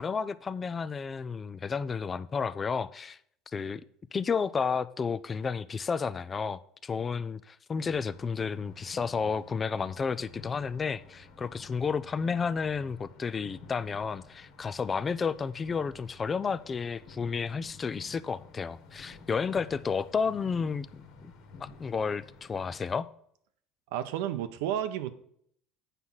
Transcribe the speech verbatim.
저렴하게 판매하는 매장들도 많더라고요. 그 피규어가 또 굉장히 비싸잖아요. 좋은 품질의 제품들은 비싸서 구매가 망설여지기도 하는데 그렇게 중고로 판매하는 곳들이 있다면 가서 마음에 들었던 피규어를 좀 저렴하게 구매할 수도 있을 것 같아요. 여행 갈 때 또 어떤 걸 좋아하세요? 아, 저는 뭐 좋아하기보다